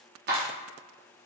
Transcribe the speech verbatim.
(no speech)